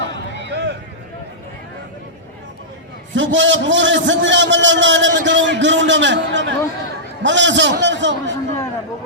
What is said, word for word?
Supaya kuri sendiri malam malam gerung gerung dame. Malam so.